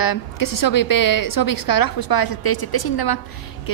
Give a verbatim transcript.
kes siis sobib, sobiks ka rahvusvaheliselt Eestit esindama.